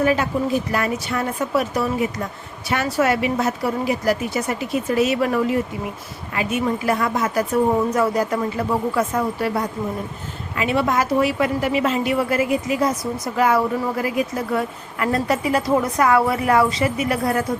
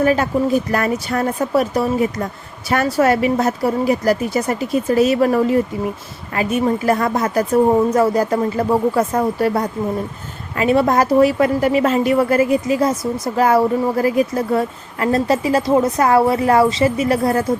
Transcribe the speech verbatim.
टाकून घेतला आणि छान असं परतवून घेतला. छान सोयाबीन भात करून घेतला. तिच्यासाठी खिचडीही बनवली होती मी. आधी म्हटलं हा भाताचं होऊन जाऊ दे, आता म्हटलं बघू कसा होतोय भात म्हणून. आणि मग भात होईपर्यंत मी भांडी वगैरे घेतली घासून, सगळं आवरून वगैरे घेतलं घर. आणि नंतर तिला थोडंसं आवरलं, औषध दिलं घरात होतं